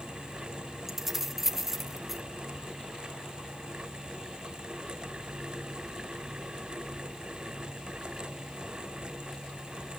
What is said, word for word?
(no speech)